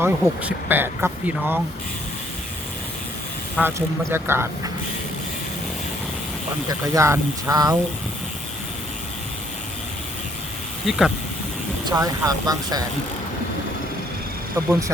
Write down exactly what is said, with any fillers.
ร้อยหกสิบแปดครับพี่น้องพาชมบรรยากาศปั่นจักรยานเช้าพิกัดชายหาดบางแสนตำบล